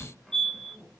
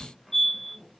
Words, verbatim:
(no speech)